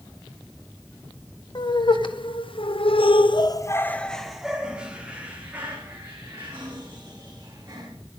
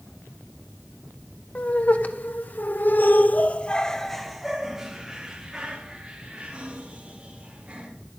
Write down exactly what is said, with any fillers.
(no speech)